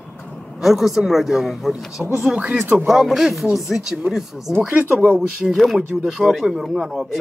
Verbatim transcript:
ariko se muragira ngo nkore iki ubwo ubukristo bwawe muri fuzi iki muri fuzi ubukristo bwawe bushingiye mu gihe udashobora kwemera umwana wa